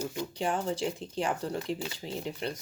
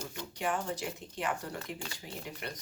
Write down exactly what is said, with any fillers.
तो क्या वजह थी कि आप दोनों के बीच में ये डिफरेंस